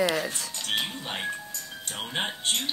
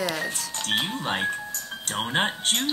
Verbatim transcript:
it. Do you like donut juice?